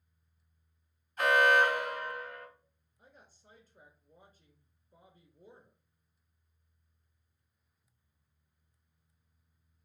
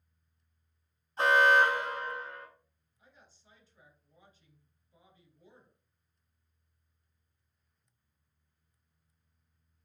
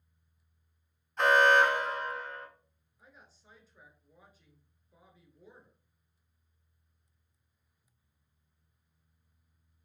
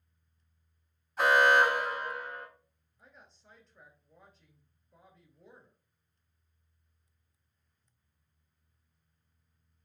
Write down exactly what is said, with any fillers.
I got sidetracked watching Bobby Warner.